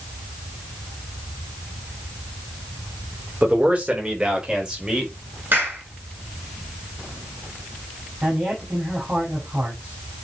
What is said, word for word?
But the worst enemy thou canst meet, and yet in her heart of hearts